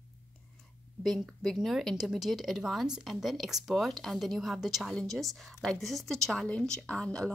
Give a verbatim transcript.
being beginner, intermediate, advanced, and then expert. And then you have the challenges, like this is the challenge, and along